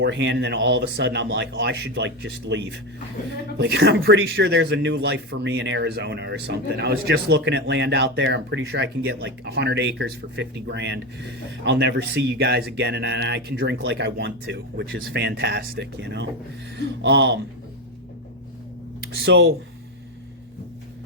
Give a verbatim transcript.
beforehand, and then all of a sudden I'm like, oh, I should like just leave. Like, I'm pretty sure there's a new life for me in Arizona or something. I was just looking at land out there. I'm pretty sure I can get like one hundred acres for fifty grand. I'll never see you guys again, and I can drink like I want to, which is fantastic, you know. Um, so